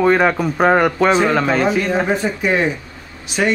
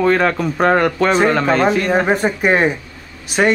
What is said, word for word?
Voy a ir a comprar al pueblo sí, la medicina. Hay veces que seis